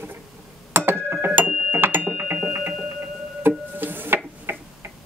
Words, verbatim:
(no speech)